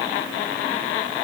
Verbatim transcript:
(no speech)